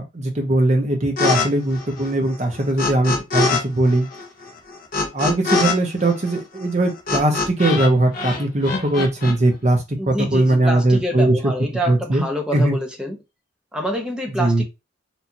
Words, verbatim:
যেটি বললেন এটি তো আসলেই গুরুত্বপূর্ণ এবং তার সাথে যদি আমি আরো কিছু বলি, আরো কিছু বললে সেটা হচ্ছে যে এই যে ভাই প্লাস্টিকের ব্যবহারটা আপনি কি লক্ষ্য করেছেন যে প্লাস্টিক কত জি, জি, জি, পরিমাণে আমাদের প্লাস্টিকের পরিবেশের ব্যবহার ক্ষতি এইটা একটা করছে? ভালো কথা বলেছেন। আমাদের কিন্তু এই জি, প্লাস্টিক